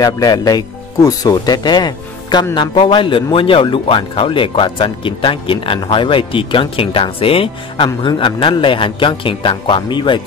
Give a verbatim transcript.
แบบแหล่เลยกู้โสแท้ๆกำนำป้อไว้เหลือนม้วนเย่าลูกอ่อนเขาเหล็กกว่าจันกินตั้งกินอันห้อยไว้ตีก้องเข่งต่างเสอำหึงอำนั่นเลยหันก้องเข่งต่างกว่ามีไว้